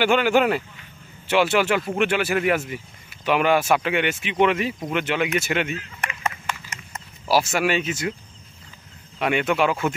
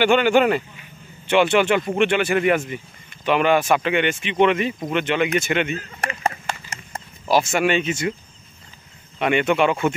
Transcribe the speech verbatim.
ধরে নে ধরে নে চল চল চল পুকুরের জলে ছেড়ে দিয়ে আসবি। তো আমরা সাপটাকে রেস্কিউ করে দিই, পুকুরের জলে গিয়ে ছেড়ে দিই, অপশান নেই কিছু, কারণ এ তো কারো ক্ষতি